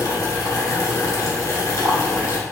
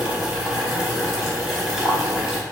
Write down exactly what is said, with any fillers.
(no speech)